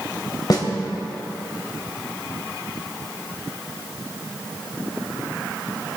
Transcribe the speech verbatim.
(no speech)